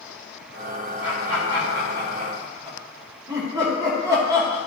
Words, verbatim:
(no speech)